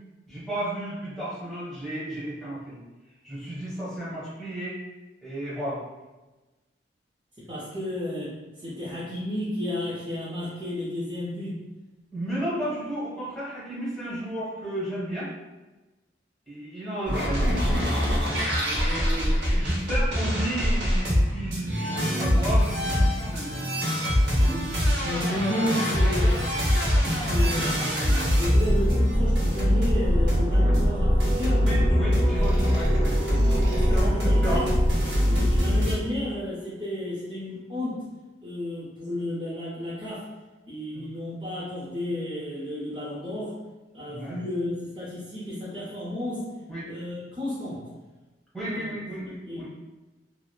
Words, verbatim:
J'ai pas vu but d'Arsenal, j'ai j'ai été un film. Je me suis dit, ça, c'est un match plié, et voilà. C'est parce que euh, c'était Hakimi qui a, qui a marqué le deuxième but. Mais non, pas du tout. Au contraire, Hakimi, c'est un joueur que j'aime bien. Et il a un très bon jeu. Et j'espère qu'on dit qu'il va voir. Pour le, la, la C A F, ils n'ont pas accordé le, le ballon d'or, ouais. Vu euh, ses statistiques et sa performance oui. euh, constante. Oui, oui, oui, oui, oui. Et,